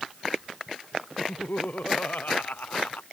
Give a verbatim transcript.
(no speech)